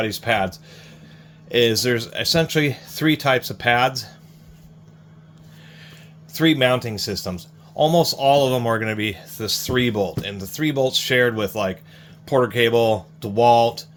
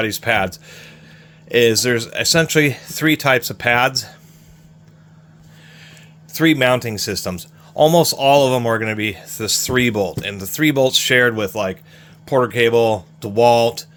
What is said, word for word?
these pads is there's essentially three types of pads, three mounting systems. Almost all of them are going to be this three bolt, and the three bolts shared with like Porter Cable, DeWalt,